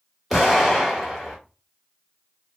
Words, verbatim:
(no speech)